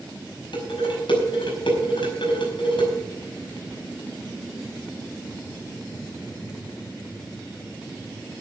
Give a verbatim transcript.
(no speech)